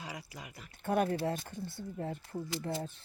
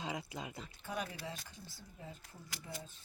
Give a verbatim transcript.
baharatlardan. Karabiber, kırmızı biber, pul biber,